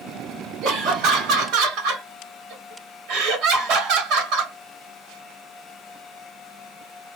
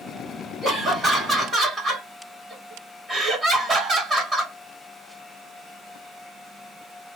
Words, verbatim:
(no speech)